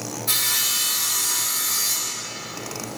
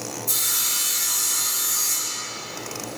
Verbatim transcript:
(no speech)